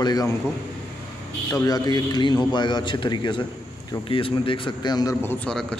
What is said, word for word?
पड़ेगा हमको, तब जाके ये क्लीन हो पाएगा अच्छे तरीके से, क्योंकि इसमें देख सकते हैं अंदर बहुत सारा कचरा